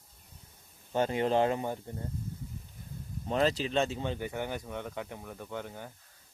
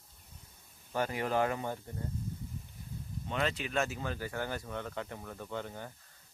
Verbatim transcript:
பாருங்கள் எவ்வளோ ஆழமாக இருக்குன்னு. மழை செடிலாம் அதிகமாக இருக்குது. சதங்காசி உங்களால் காட்ட முடியல. பாருங்கள்